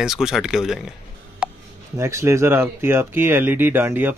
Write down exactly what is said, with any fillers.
कुछ हटके हो जाएंगे। नेक्स्ट लेजर आती है आपकी एलईडी डांडिया